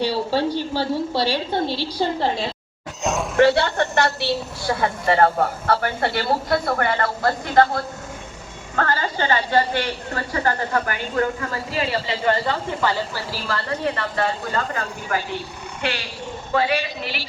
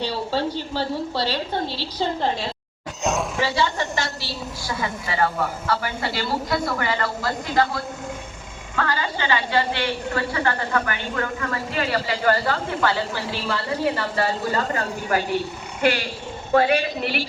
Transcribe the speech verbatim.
हे open jeep मधून परेडचं निरीक्षण करण्यास प्रजासत्ताक दिन शहात्तरावा आपण सगळे मुख्य सोहळ्याला उपस्थित आहोत। महाराष्ट्र राज्याचे स्वच्छता तथा पाणी पुरवठा मंत्री आणि आपल्या जळगावचे पालकमंत्री माननीय नामदार गुलाबरावजी पाटील हे परेड निरीक्षण